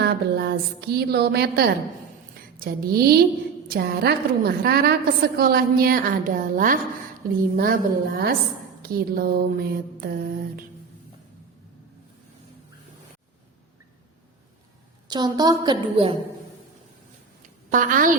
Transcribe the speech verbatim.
lima belas kilometer. Jadi jarak rumah Rara ke sekolahnya adalah lima belas kilometer. Contoh kedua, Pak Ali